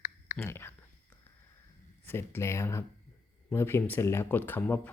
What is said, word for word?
นี่ครับเสร็จแล้วครับเมื่อพิมพ์เสร็จแล้วกดคำว่า